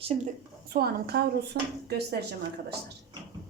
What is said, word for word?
Şimdi soğanım kavrulsun, göstereceğim arkadaşlar.